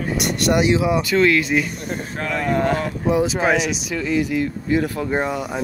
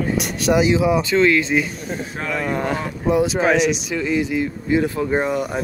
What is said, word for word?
Shout out U-Haul. Too easy. Shout out U-Haul. Uh, lowest prices. Too easy. Beautiful girl. I'm